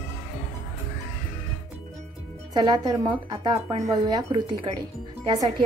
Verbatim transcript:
चला तर मग आता आपण वळूया कृतीकडे. त्यासाठी